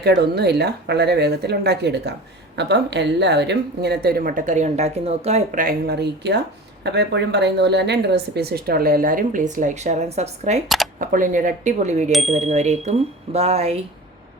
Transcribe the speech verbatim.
കേടൊന്നുമില്ല, വളരെ വേഗത്തിൽ ഉണ്ടാക്കിയെടുക്കാം. അപ്പം എല്ലാവരും ഇങ്ങനത്തെ ഒരു മുട്ടക്കറി ഉണ്ടാക്കി നോക്കുക, അഭിപ്രായങ്ങൾ അറിയിക്കുക. അപ്പോൾ എപ്പോഴും പറയുന്ന പോലെ തന്നെ എൻ്റെ റെസിപ്പീസ് ഇഷ്ടമുള്ള എല്ലാവരും please like, share and subscribe. അപ്പോൾ ഇനി ഒരു അടിപൊളി വീഡിയോ ആയിട്ട് വരുന്നവരേക്കും ബായ്.